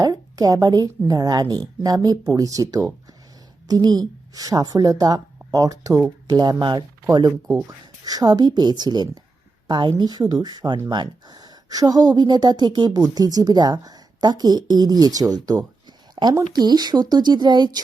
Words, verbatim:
Cabaret রানী নামে পরিচিত। তিনি সফলতা, অর্থ, গ্ল্যামার, কলঙ্ক সবই পেয়েছিলেন, পায়নি শুধু সম্মান। সহ অভিনেতা থেকে বুদ্ধিজীবীরা তাকে এড়িয়ে চলত। এমনকি সত্যজিৎ রায়ের